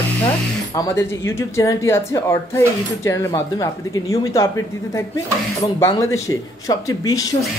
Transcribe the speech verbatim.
অর্থাৎ আমাদের যে ইউটিউব চ্যানেলটি আছে অর্থাৎ এই ইউটিউব চ্যানেলের মাধ্যমে আপনাদেরকে নিয়মিত আপডেট দিতে থাকবে এবং বাংলাদেশে সবচেয়ে বিশ্বস্ত